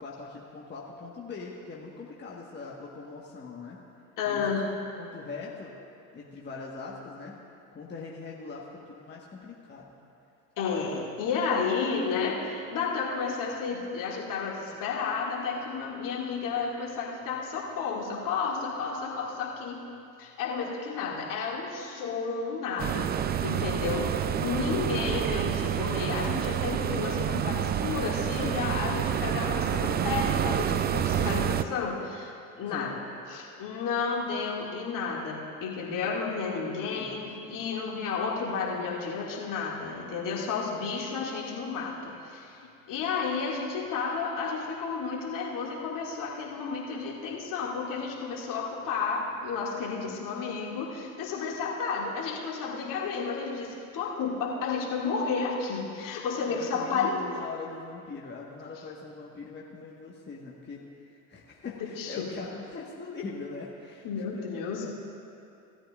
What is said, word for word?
quase partir do ponto A para o ponto B, porque é muito complicado essa locomoção, né? Ah. Ponto reto, entre várias aspas, né? Com terreno irregular fica tudo mais complicado. É, e aí, né, bateu com essa, a gente estava desesperada, até que uma, minha amiga ela começou a gritar socorro, socorro, socorro, socorro, só que era mesmo que nada, era um som nada, entendeu? Ninguém deu de socorrer, a gente teve uma super escura, assim, a gente pegava essa terra, nada, não deu em nada, entendeu? Não via ninguém e não via outro barulho ativo de nada. Entendeu? Só os bichos, a gente no mato. E aí a gente tava, a gente ficou muito nervoso e começou aquele momento de tensão, porque a gente começou a ocupar o nosso queridíssimo amigo de sobressaltado. A gente começou a brigar mesmo, a gente disse, tua culpa, a gente vai morrer aqui. Você vê que o sapato. Nada parece um vampiro e vai comer vocês, né? Porque é o que acontece no livro, né? Meu Deus.